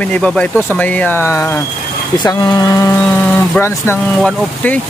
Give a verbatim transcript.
Ibaba ito sa may uh, isang branch ng one of T.